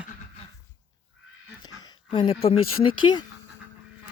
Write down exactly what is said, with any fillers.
У мене помічники.